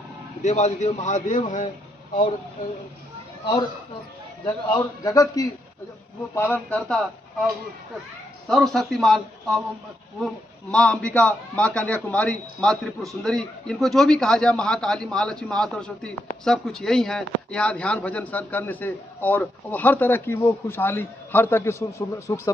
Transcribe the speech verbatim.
देवादिदेव महादेव हैं और और जग, और जगत की वो पालन करता और सर्वशक्तिमान वो माँ अंबिका, माँ कन्याकुमारी, माँ त्रिपुर सुंदरी, इनको जो भी कहा जाए, महाकाली, महालक्ष्मी, महासरस्वती, सब कुछ यही हैं। यहाँ ध्यान भजन करने से और वो हर तरह की वो खुशहाली, हर तरह की सुख सुख